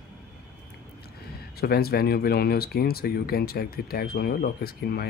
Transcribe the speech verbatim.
So friends, when you will on your screen, so you can check the text on your lock screen. My